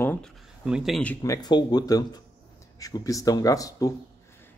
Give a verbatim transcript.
Eu não entendi como é que folgou tanto. Acho que o pistão gastou.